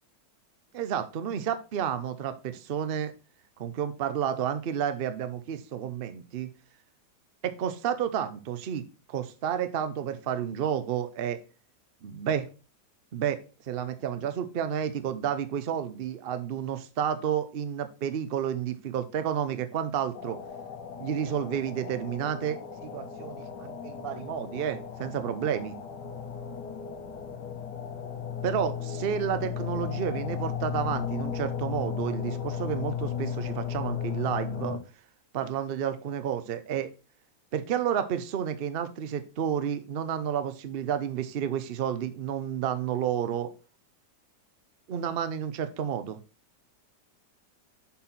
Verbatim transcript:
Esatto, noi sappiamo tra persone con cui ho parlato anche in live e abbiamo chiesto commenti. È costato tanto, sì, costare tanto per fare un gioco è, beh, beh, se la mettiamo già sul piano etico, davi quei soldi ad uno stato in pericolo, in difficoltà economica e quant'altro, gli risolvevi determinate situazioni anche in vari modi, eh, senza problemi. Però se la tecnologia viene portata avanti in un certo modo, il discorso che molto spesso ci facciamo anche in live, parlando di alcune cose, è perché allora persone che in altri settori non hanno la possibilità di investire questi soldi non danno loro una mano in un certo modo?